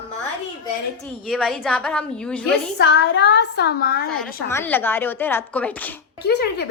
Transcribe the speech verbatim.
हमारी वैनिटी ये वाली जहाँ पर हम यूजुअली सारा सामान सारा सामान लगा रहे होते हैं रात को बैठ के।